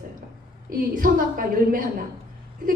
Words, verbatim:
이 성악과 열매 하나.